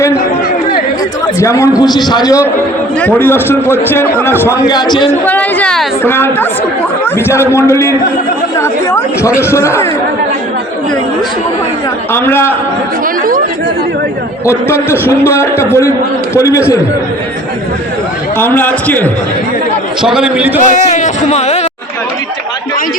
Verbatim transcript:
যেমন খুশি সাজো পরিদর্শন করছেন। ওনার সঙ্গে আছেন ওনার বিচারক মণ্ডলীর সদস্যরা। আমরা অত্যন্ত সুন্দর একটা পরিবেশে আমরা আজকে সকালে মিলিত হয়েছি।